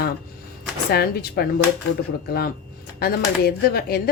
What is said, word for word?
Sandwich பண்ணும்போது போட்டு கொடுக்கலாம். அந்த மாதிரி எந்த எந்த